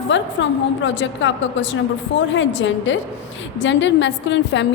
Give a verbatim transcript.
work from home project का आपका question number four है जेंडर जेंडर मैस्कुलिन फेमिनिन